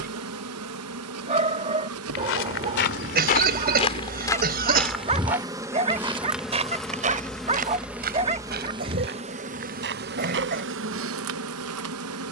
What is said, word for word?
(no speech)